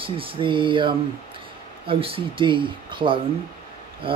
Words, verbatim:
This is the um, O C D clone.